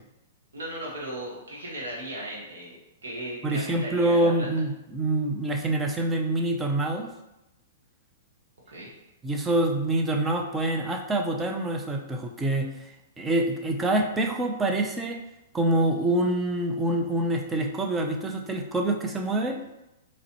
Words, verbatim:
No, no, no, pero ¿qué generaría? En, eh, ¿qué, Por qué ejemplo, afectaría? mm, mm, la generación de mini tornados. Ok. Y esos mini tornados pueden hasta botar uno de esos espejos. Que eh, eh, cada espejo parece como un, un, un, este, telescopio. ¿Has visto esos telescopios que se mueven?